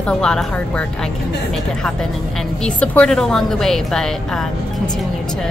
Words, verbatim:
With a lot of hard work, I can make it happen and, and be supported along the way, but um, continue to